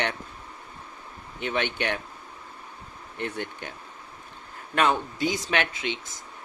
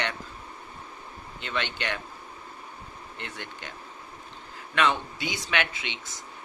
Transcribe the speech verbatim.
cap, A Y cap, A Z cap. Now these matrix